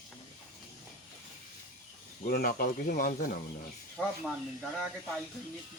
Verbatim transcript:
গরু না পাও কিছু মানছে না মনে হয়, সব মানবেন যারা আগে পাইছেন